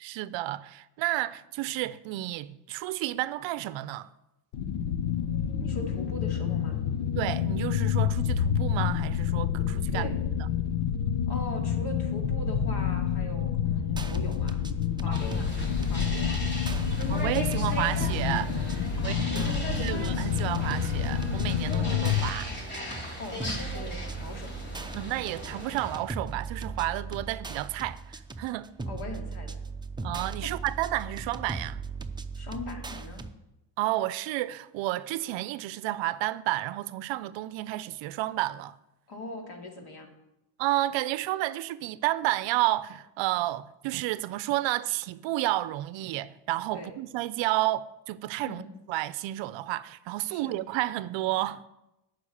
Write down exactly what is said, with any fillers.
是的，那就是你出去一般都干什么呢？你说徒步的时候吗？对，你就是说出去徒步吗？还是说出去干别对，的？哦，除了徒步的话，还有可能游泳啊、滑冰啊、滑雪啊。啊，我也喜欢滑雪，我也对对，我很喜欢滑雪，我每年冬天都滑。哦，那你是老手。嗯，那也谈不上老手吧，就是滑的多，但是比较菜。哦，我也很菜的。哦，你是滑单板还是双板呀？双板呢？哦，我是我之前一直是在滑单板，然后从上个冬天开始学双板了。哦，感觉怎么样？嗯，感觉双板就是比单板要，呃，就是怎么说呢，起步要容易，然后不会对，摔跤，就不太容易摔，新手的话，然后速度也是。快很多。